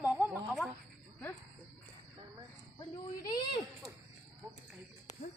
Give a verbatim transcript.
หมอว่าหมอเอาวะฮะมันอยู่ดี